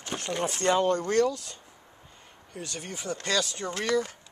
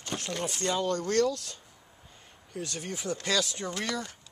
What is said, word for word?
Showing off the alloy wheels. Here's a view from the passenger rear.